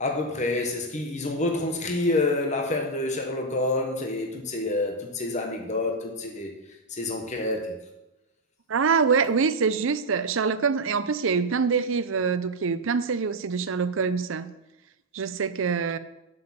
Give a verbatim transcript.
À peu près, c'est ce qu'ils ils ont retranscrit euh, l'affaire de Sherlock Holmes et toutes ces, euh, toutes ces anecdotes, toutes ces, ces enquêtes. Et tout. Ah ouais, oui, c'est juste. Sherlock Holmes. Et en plus, il y a eu plein de dérives. euh, donc, il y a eu plein de séries aussi de Sherlock Holmes. Je sais que